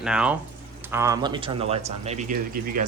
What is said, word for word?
now. Um, let me turn the lights on, maybe give, give you guys